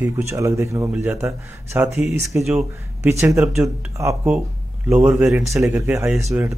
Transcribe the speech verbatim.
कुछ अलग देखने को मिल जाता है। साथ ही इसके जो पीछे की तरफ जो आपको लोअर वेरिएंट से लेकर के हाईएस्ट वेरिएंट